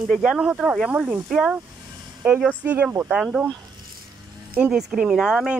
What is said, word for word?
donde ya nosotros habíamos limpiado, ellos siguen botando indiscriminadamente.